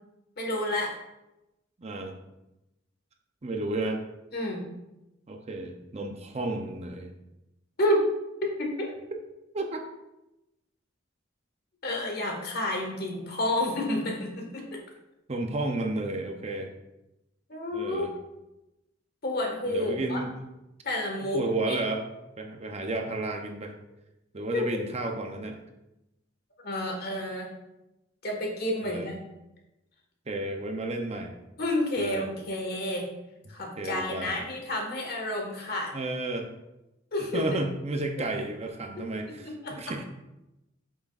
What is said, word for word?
ไม่รู้ละอ่าไม่รู้ใช่ไหมอืมโอเคนมพองเนยเออหยาบคายจริงๆพ่อง นมพองมันเนยโอเคเออ ปวดหัเดี๋ยวไปกินวแต่ละมุปกนี่วดหัวเลยเหรอไปไปหายาพารากินไปหรือว่าจะไปกินข้าวก่อนแล้วเนี่ยเออเออจะไปกินเหมือนกันเออโอเคไว้มาเล่นใหม่โอเคได้โอเคขอบโอเคใจบ๊ายบายนะที่ทำให้อารมณ์ขัน เออไม่ใช่ไก่แล้วขันทำไมโอเค